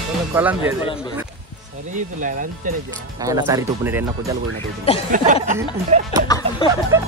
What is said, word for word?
Colombia. Sorry itu lah lancar aja. Saya nak cari tu bener enak kau jalan kau nak tu.